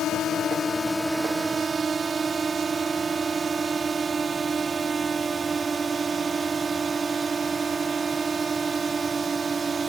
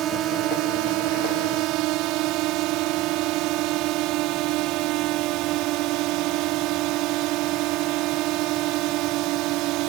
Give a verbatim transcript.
(no speech)